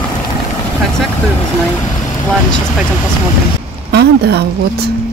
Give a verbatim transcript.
Хотя, кто его знает. Ладно, сейчас пойдем посмотрим. А, да, вот.